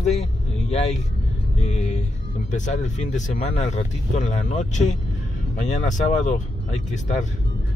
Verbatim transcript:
Y ya hay eh, empezar el fin de semana al ratito en la noche. Mañana sábado hay que estar